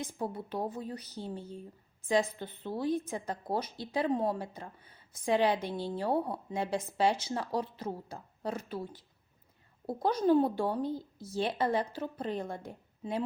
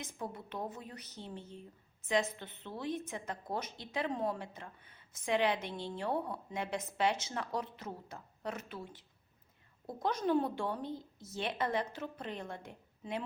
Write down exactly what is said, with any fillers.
з побутовою хімією. Це стосується також і термометра. Всередині нього небезпечна отрута – ртуть. У кожному домі є електроприлади.